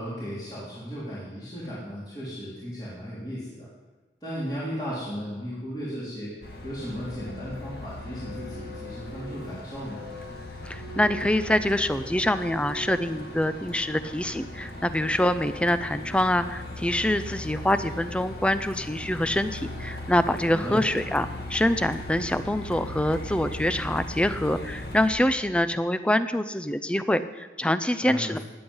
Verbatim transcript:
呃，给小成就感、仪式感呢，确实听起来蛮有意思的。但压力大时呢，容易忽略这些，有什么简单方法提醒自己及时关注感受吗？那你可以在这个手机上面啊，设定一个定时的提醒。那比如说每天的弹窗啊，提示自己花几分钟关注情绪和身体。那把这个喝好的，水啊、伸展等小动作和自我觉察结合，让休息呢成为关注自己的机会。长期坚持的。了解。